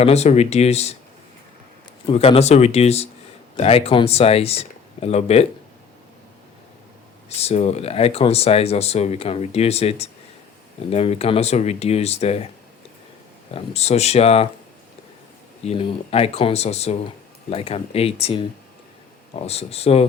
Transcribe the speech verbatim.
can also reduce we can also reduce the icon size a little bit. So the icon size also, we can reduce it, and then we can also reduce the um, social you know icons also, like an eighteen also. So